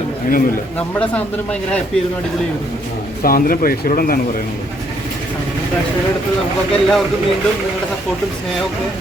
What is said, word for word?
അങ്ങനെയൊന്നുമില്ല. നമ്മുടെ സാന്ത്വനം ഭയങ്കര ഹാപ്പി ആയിരുന്നു, അടിപൊളിയായിരുന്നു. സാന്ത്വനം പ്രേക്ഷകരോട് എന്താണ് പറയുന്നത്? പ്രേക്ഷകരുടെ അടുത്ത് നമുക്കൊക്കെ എല്ലാവർക്കും വീണ്ടും നിങ്ങളുടെ സപ്പോർട്ടും സ്നേഹമൊക്കെ